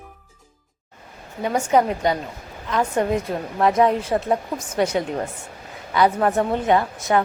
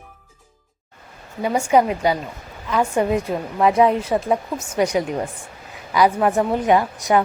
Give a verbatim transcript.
नमस्कार मित्रांनो, आज सव्वीस जून माझ्या आयुष्यातला खूप स्पेशल दिवस. आज माझा मुलगा शा